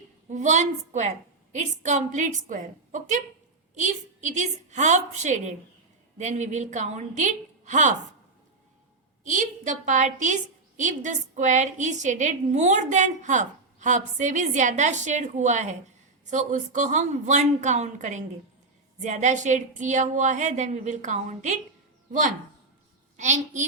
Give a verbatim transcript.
one square, its complete square. Okay. If it is half shaded, then we will count it half. If the part is, if the square is shaded more than half, half से भी ज़्यादा shade हुआ है, so उसको हम one count करेंगे. ज़्यादा shade किया हुआ है, then we will count it one. And if